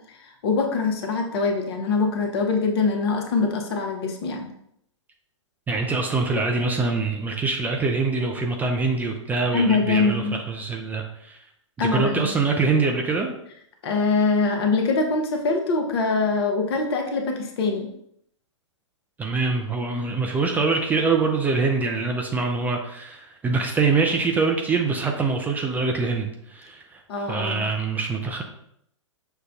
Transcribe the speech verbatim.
وباكره الصراحة التوابل، يعني أنا باكره التوابل جدا لأنها أصلا بتأثر على الجسم يعني. يعني انت اصلا في العادي مثلا مالكيش في الاكل الهندي؟ لو في مطاعم هندي وبتاع وبيعملوا أبدا. فراخ بالزبده، انت جربتي أبدا. اصلا اكل هندي قبل كده؟ أه قبل كده كنت سافرت وك... وكلت أكل باكستاني. تمام. هو ما فيهوش توابل كتير قوي برضه زي الهندي، يعني اللي انا بسمعه ان هو الباكستاني ماشي فيه توابل كتير بس حتى ما وصلش لدرجه الهند. اه اه. فمش متخ